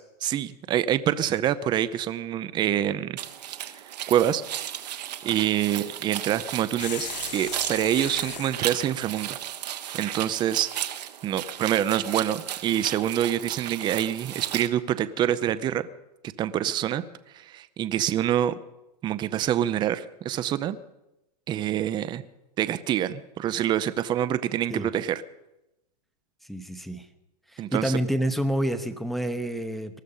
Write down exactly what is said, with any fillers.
Sí, hay, hay partes sagradas por ahí que son eh, cuevas y, y entradas como a túneles que para ellos son como entradas al inframundo. Entonces, no, primero, no es bueno. Y segundo, ellos dicen de que hay espíritus protectores de la tierra que están por esa zona y que si uno como que pasa a vulnerar esa zona, eh, te castigan, por decirlo de cierta forma, porque tienen que Sí, proteger. sí, sí, sí. Y Entonces, también tienen su movida así como de